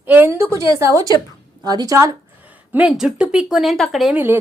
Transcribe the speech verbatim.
ఎందుకు చేసావో చెప్పు, అది చాలు. మేము జుట్టు పీక్కునేంత అక్కడేమీ లేదు.